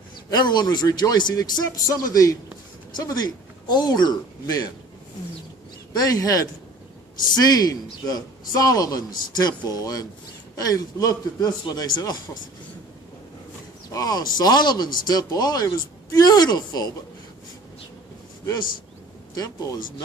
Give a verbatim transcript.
Everyone was rejoicing except some of the some of the older men. They had seen the Solomon's temple, and they looked at this one. They said, "Oh, oh Solomon's temple! Oh, it was beautiful, but this temple is not."